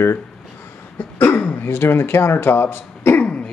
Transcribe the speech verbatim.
He's doing the countertops.